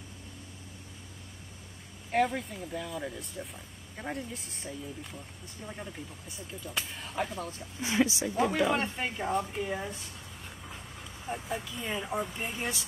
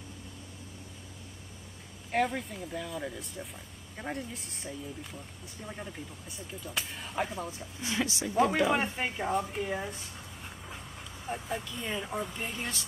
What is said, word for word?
Everything about it is different. And I didn't used to say you before. I used to be like other people. I said good dog. All right, come on, let's go. I said good what we dog. want to think of is, uh, again, our biggest